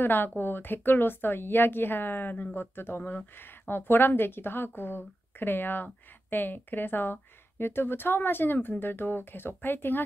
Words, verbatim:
라고 댓글로서 이야기하는 것도 너무 어, 보람되기도 하고 그래요. 네, 그래서 유튜브 처음 하시는 분들도 계속 파이팅 하시고